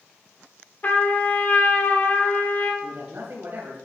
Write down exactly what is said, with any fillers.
Nothing, whatever.